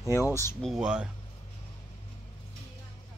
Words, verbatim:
Else boy.